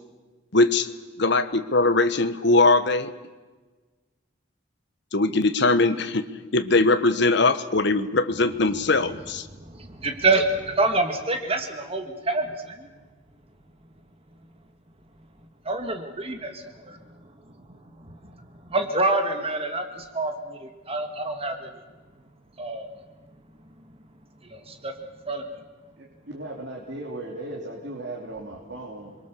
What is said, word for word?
which Galactic Federation, who are they? So we can determine if they represent us or they represent themselves. If, that, if I'm not mistaken, that's in the Holy Tablets, isn't it? I remember reading that somewhere. I'm driving, man, and it's hard for me to, I, I don't have any, uh, you know, stuff in front of me. If you have an idea where it is, I do have it on my phone.